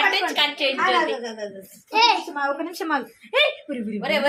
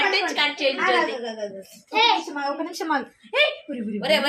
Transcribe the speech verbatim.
ఒక నిమిషం ఆగు.